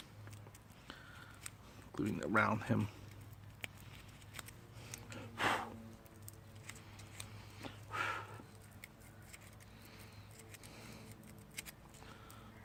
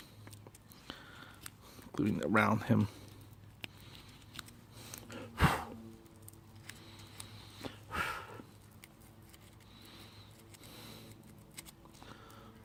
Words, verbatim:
including around him.